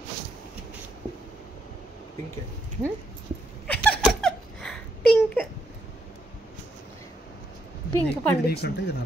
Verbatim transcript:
pink है pink pink पंडित